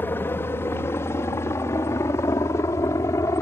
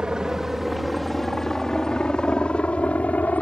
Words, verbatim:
(no speech)